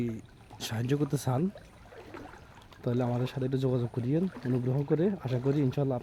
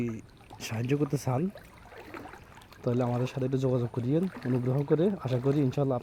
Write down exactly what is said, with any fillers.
সাহায্য করতে চান তাহলে আমাদের সাথে একটু যোগাযোগ করিয়েন অনুগ্রহ করে। আশা করি ইনশাল্লাহ